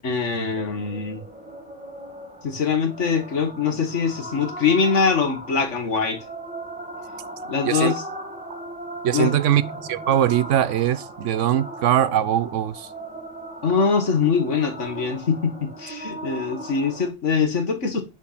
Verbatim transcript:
Em, sinceramente, creo, no sé si es Smooth Criminal o Black and White. Las Yo siento, dos. yo las- siento que mi canción favorita es The Don't Care About Us. Oh, esa es muy buena también. Eh, sí, si- eh, siento que sus